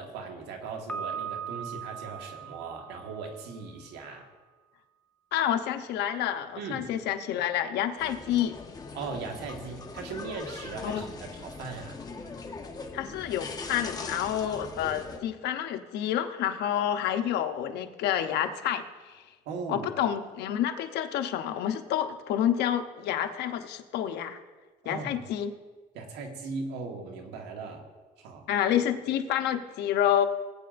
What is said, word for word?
的话，你再告诉我那个东西它叫什么，然后我记一下。啊，我想起来了，我突然间想起来了，芽菜鸡。哦，芽菜鸡，它是面食还是炒饭呀？它是有饭，然后呃鸡饭咯，有鸡咯，然后还有那个芽菜。哦。我不懂你们那边叫做什么，我们是豆，普通叫芽菜或者是豆芽，芽菜鸡。芽菜鸡，哦，我明白了。好。啊，类似鸡饭咯，鸡肉。